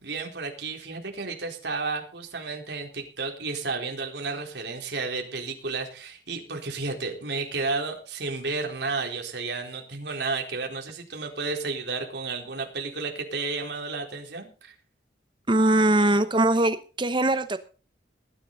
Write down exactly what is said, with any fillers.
Bien, por aquí. Fíjate que ahorita estaba justamente en TikTok y estaba viendo alguna referencia de películas y porque fíjate, me he quedado sin ver nada, yo o sea, ya no tengo nada que ver. No sé si tú me puedes ayudar con alguna película que te haya llamado la atención. Mm, ¿cómo ge- qué género te...